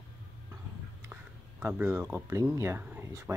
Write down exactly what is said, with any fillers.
kabel kopling ya supaya